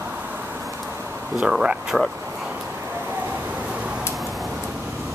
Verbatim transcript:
This is a rat truck.